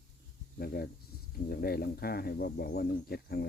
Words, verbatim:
แล้วก็อยากได้หลังคาให้ว่าบอกว่าหนึ่งเจ็ดข้าง